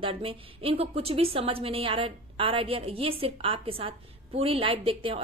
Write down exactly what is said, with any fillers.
दर्द में, इनको कुछ भी समझ में नहीं आ रहा आ रहा है डियर। ये सिर्फ आपके साथ पूरी लाइफ देखते हैं